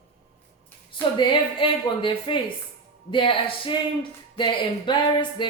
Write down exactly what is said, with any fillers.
So they have egg on their face. They're ashamed, they're embarrassed, they